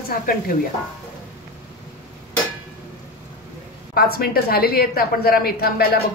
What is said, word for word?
झाकण ठेवूया. पाच मिनिटं झालेली आहेत. आपण जरा मेथांब्याला